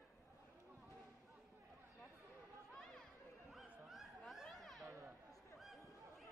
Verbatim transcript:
Was? Was? Da, da.